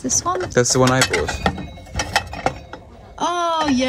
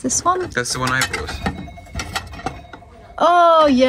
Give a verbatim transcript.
This one? That's the one I bought. Oh, yeah.